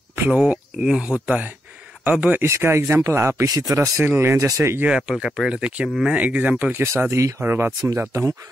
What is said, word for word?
Flow होता है। अब इसका एग्जाम्पल आप इसी तरह से लें, जैसे ये एप्पल का पेड़ है। देखिए मैं एग्जाम्पल के साथ ही हर बात समझाता हूँ।